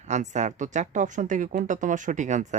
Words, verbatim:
Answer. তো চারটা option থেকে কোনটা তোমার সঠিক আনসার?